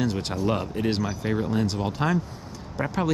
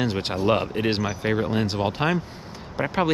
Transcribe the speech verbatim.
which I love. It is my favorite lens of all time, but I probably